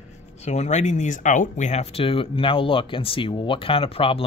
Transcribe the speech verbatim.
So when writing these out, we have to now look and see, well, what kind of problem